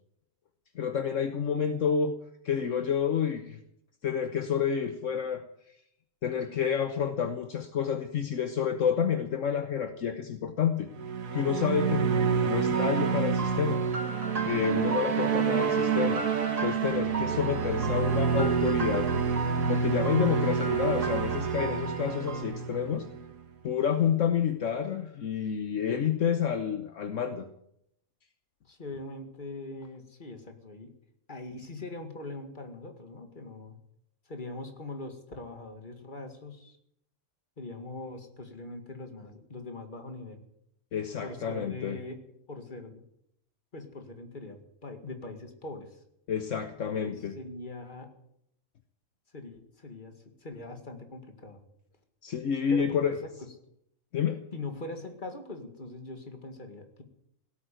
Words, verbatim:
Pero también hay un momento que digo yo, uy, tener que sobrevivir fuera, tener que afrontar muchas cosas difíciles, sobre todo también el tema de la jerarquía, que es importante. Que uno sabe que no es nadie para el sistema, que uno no le aporta nada al sistema, entonces tener que someterse a una autoridad, porque ya no hay democracia ni nada, o sea, a veces caen esos casos así extremos, pura junta militar y élites al, al mando. Sí, obviamente, sí, exacto. Ahí, ahí sí sería un problema para nosotros, ¿no? Que no seríamos como los trabajadores rasos, seríamos posiblemente los más, los de más bajo nivel, por ser Exactamente. de, por ser, pues por ser en teoría pa- de países pobres. Exactamente. Sería, sería, sería, sería bastante complicado. Sí, y, Pero y por... por, exacto, Dime. si no fuera ese el caso, pues entonces yo sí lo pensaría.